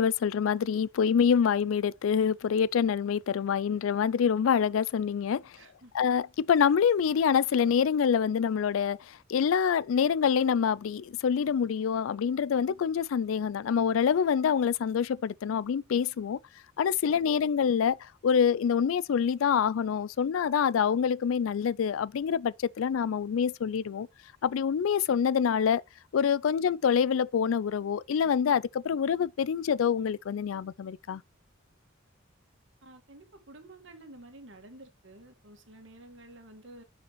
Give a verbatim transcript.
அவர் சொல்ற மாதிரி, "பொய்மையும் வாய்மையிடத்து, பொறையற்ற நன்மை தருமாயின்ற" மாதிரி ரொம்ப அழகா சொன்னீங்க. அ இப்ப நம்மளையும் மீறி ஆனா சில நேரங்கள்ல வந்து நம்மளோட எல்லா நேரங்கள்லயும் நம்ம அப்படி சொல்லிட முடியும் அப்படின்றது வந்து கொஞ்சம் சந்தேகம் தான். நம்ம ஓரளவு வந்து அவங்கள சந்தோஷப்படுத்தணும் அப்படின்னு பேசுவோம். ஆனா சில நேரங்கள்ல ஒரு இந்த உண்மைய சொல்லி தான் ஆகணும். சொன்னா தான் அது அவங்களுக்குமே நல்லது அப்படிங்கிற பட்சத்தில நாம உண்மைய சொல்லிடுவோம். அப்படி உண்மைய சொன்னதுனால ஒரு கொஞ்சம் தொலைவில போன உறவோ, இல்ல வந்து அதுக்கப்புறம் உறவு பிரிஞ்சதோ உங்களுக்கு வந்து ஞாபகம் இருக்கா? ஆ கண்டிப்பா குடும்பங்கள்ல இந்த மாரி நடந்திருக்கு. இப்போ சில நேரங்கள்ல வந்து